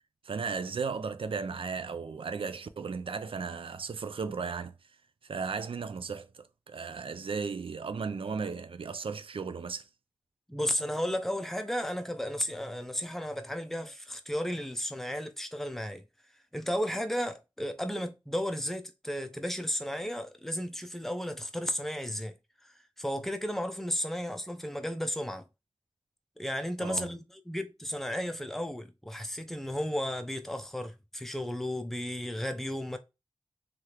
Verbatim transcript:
فانا ازاي اقدر اتابع معاه او ارجع الشغل؟ انت عارف انا صفر خبرة يعني. فعايز منك نصيحتك، آه، ازاي اضمن ان هو ما ما بيأثرش في شغله مثلا. بص، انا هقول لك اول حاجه. انا كبقى نصيحه نصيحه انا بتعامل بيها في اختياري للصناعيه اللي بتشتغل معايا. انت اول حاجه، آه، قبل ما تدور ازاي تت- تباشر الصناعيه، لازم تشوف الاول هتختار الصنايعي ازاي. فهو كده كده معروف ان الصنايعي اصلا في المجال ده سمعه. يعني انت مثلا اه. لو جبت صناعيه في الاول وحسيت ان هو بيتاخر في شغله، بيغاب يوم،